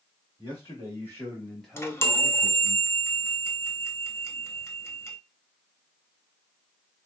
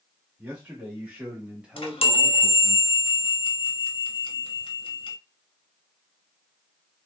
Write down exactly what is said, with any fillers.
Yesterday you showed an intelligent interest in